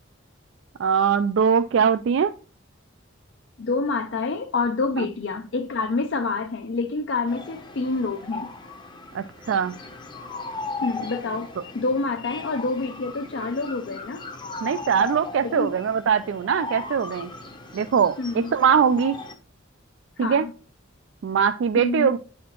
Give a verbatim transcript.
अ, दो क्या होती हैं? दो माताएं और दो बेटियां एक कार में सवार हैं, लेकिन कार में सिर्फ तीन लोग हैं। अच्छा। हम्म बताओ। तो दो माताएं और दो बेटियां तो चार लोग हो गए ना। नहीं, चार लोग कैसे हो लेकिन। गए, मैं बताती हूँ ना कैसे हो गए। देखो, एक हम्म। तो माँ होगी, ठीक है। हाँ। माँ की बेटी हम्म। होगी,